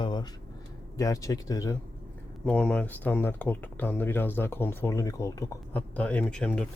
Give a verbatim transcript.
var. Gerçekleri normal standart koltuktan da biraz daha konforlu bir koltuk. Hatta M üç M dört